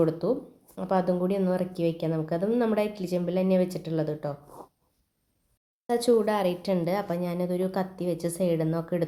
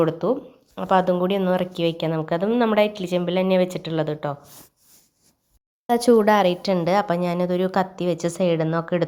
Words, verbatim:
കൊടുത്തു. അപ്പോൾ അതും കൂടി ഒന്ന് ഇറക്കി വയ്ക്കാം നമുക്കതും നമ്മുടെ ഇഡ്ഡലി ചെമ്പിൽ തന്നെ വെച്ചിട്ടുള്ളത് കേട്ടോ. ചൂടാറിയിട്ടുണ്ട്. അപ്പം ഞാനതൊരു കത്തി വെച്ച് സൈഡിൽ നിന്നൊക്കെ എടുത്തു